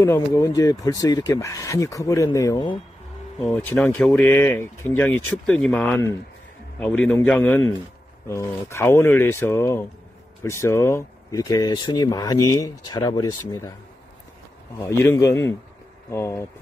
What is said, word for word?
나무가 언제 벌써 이렇게 많이 커버렸네요. 어, 지난 겨울에 굉장히 춥더니만 아, 우리 농장은 어, 가온을 해서 벌써 이렇게 순이 많이 자라버렸습니다. 어, 이런 건 어,